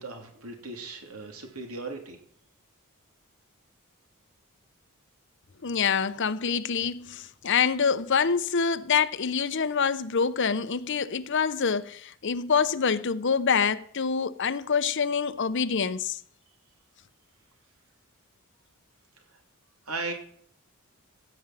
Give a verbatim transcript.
of British uh, superiority. Yeah, completely. And uh, once uh, that illusion was broken, it, it was uh, impossible to go back to unquestioning obedience. I